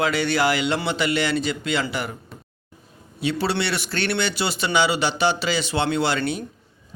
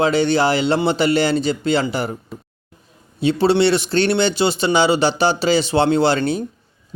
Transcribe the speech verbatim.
పడేది ఆ ఎల్లమ్మ తల్లే అని చెప్పి అంటారు. ఇప్పుడు మీరు స్క్రీన్ మీద చూస్తున్నారు దత్తాత్రేయ స్వామి వారిని.